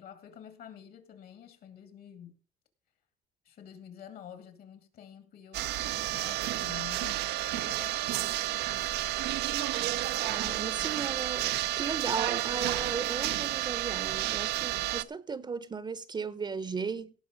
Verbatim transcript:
Lá foi com a minha família também, acho que foi em dois mil, acho que foi dois mil e dezenove, já tem muito tempo. E eu. Isso é que legal. Ah, eu amo fazer viagem. Eu acho que faz tanto tempo a última vez que eu viajei.